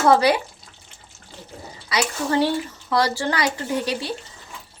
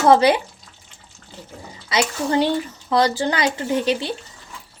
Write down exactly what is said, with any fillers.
হবে। আর একটুখানি হওয়ার জন্য আর একটু ঢেকে দিই।